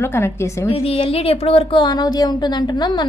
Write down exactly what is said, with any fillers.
Connect చేసాము. ఇది LED ఎప్పటి వరకు ఆన్ అవుతూ ఉంటుంది అంటున్నాం.